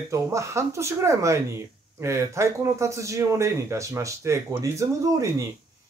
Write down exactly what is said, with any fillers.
えっとまあ、半年ぐらい前に、えー、太鼓の達人を例に出しまして、こうリズム通りに、